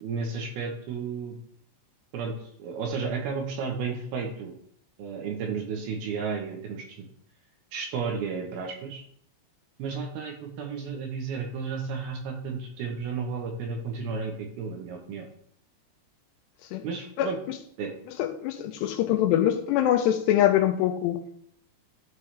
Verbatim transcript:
nesse aspecto, pronto, ou seja, acaba por estar bem feito, eh, em termos de C G I, em termos de história, entre aspas, mas lá está aquilo que estávamos a, a dizer, aquilo já se arrasta há tanto tempo, já não vale a pena continuarem com aquilo, na minha opinião. Sim. Mas Ah, pronto, mas, é, mas, ta- mas ta- desculpa interromper, mas também não achas que tem a ver um pouco.